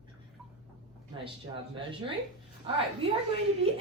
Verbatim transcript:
Nice job measuring. All right, we are going to be